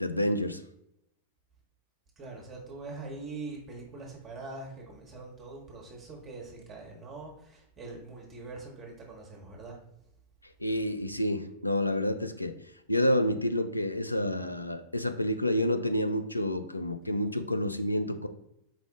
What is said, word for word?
The Avengers. Claro, o sea, tú ves ahí películas separadas que comenzaron todo un proceso que desencadenó el multiverso que ahorita conocemos, ¿verdad? Y, y sí, no, la verdad es que yo debo admitirlo que esa, esa película yo no tenía mucho, como que mucho conocimiento co-